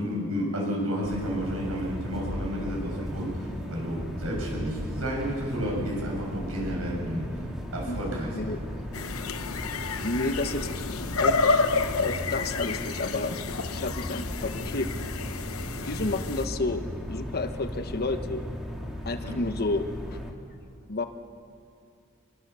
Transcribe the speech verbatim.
Also du hast dich dann wahrscheinlich damit mit dem auseinandergesetzt, aus dem Grund, weil du selbstständig sein möchtest, oder geht es einfach nur generell um erfolgreich sein? Nee, das jetzt auch, auch das alles nicht, aber ich habe mich einfach gefragt, okay, wieso machen das so super erfolgreiche Leute? Einfach nur so, warum?